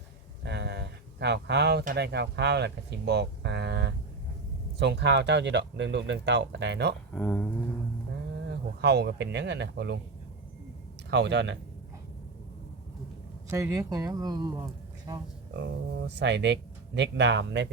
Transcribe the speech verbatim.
อ่าข่าวข่าวถ้าได้ข่าวข่าวแล้วก็สิบอกอ่าส่งข่าวเจ้าอยู่ดอกเรื่องลูกเรื่องเต้าก็ได้เนาะอืมอ่าหัวเข่าก็เป็นยังไงน่ะบ่ลุงเข่าเจ้าน่ะใส่เด็กนะมันบ่เศร้าโอ้ใส่เด็กเด็กดามได้